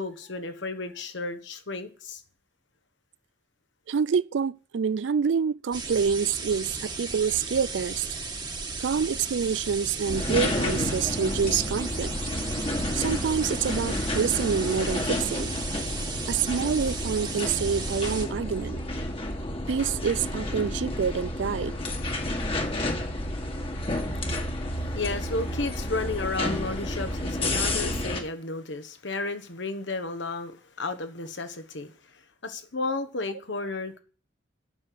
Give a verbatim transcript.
Books when a favorite shirt shrinks. Handling, com- I mean, handling complaints is a people skill test. Calm explanations and clear promises to reduce conflict. Sometimes it's about listening more than fixing. A small refund can save a long argument. Peace is often cheaper than pride. Yes, well, kids running around laundry shops is another thing I've noticed. Parents bring them along out of necessity. A small play corner